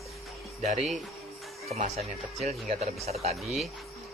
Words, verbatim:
dari kemasan yang kecil hingga terbesar tadi.